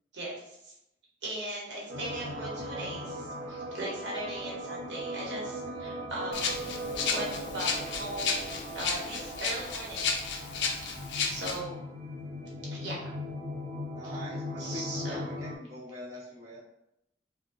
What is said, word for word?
Yes. And I stayed there for two days, like Saturday and Sunday. I just um went back home uh this early morning. So yeah. Nice. At least So everything go well as you went.